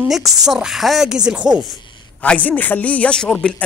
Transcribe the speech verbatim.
نكسر حاجز الخوف، عايزين نخليه يشعر بالأمان.